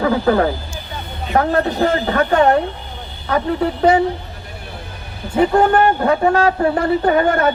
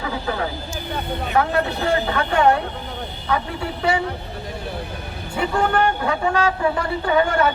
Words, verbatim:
বিশ্ববিদ্যালয় বাংলাদেশের ঢাকায় আপনি দেখবেন যে কোনো ঘটনা প্রমাণিত হওয়ার